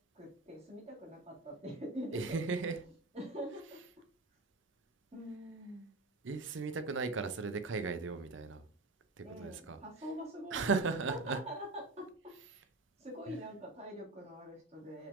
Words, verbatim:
くって住みたくなかったって言っててえ住みたくないからそれで海外出ようみたいなってことですか、うん、発想がすごいすごいなんか体力のある人で